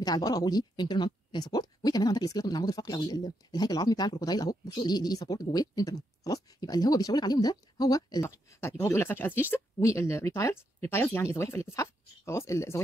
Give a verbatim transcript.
بتاع البقره اهو ليه انترنال سبورت، وكمان عندك السكيلتون العمود الفقري او الهيكل العظمي بتاع الكروكودايل اهو بصوا ليه ليه سبورت جواه انترنال. خلاص يبقى اللي هو بيشاور لك عليهم ده هو الفقري. طيب يبقى هو بيقول لك such as fish والريبتايلز، ريبتايلز يعني الزواحف اللي بتزحف. خلاص الزواحف